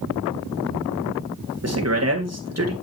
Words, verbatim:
The cigarette ends, the dirty